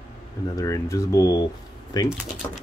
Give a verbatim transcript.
another invisible thing.